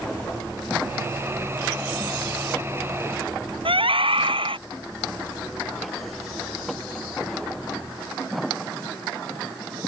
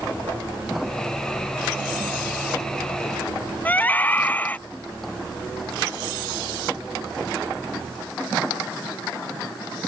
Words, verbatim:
(no speech)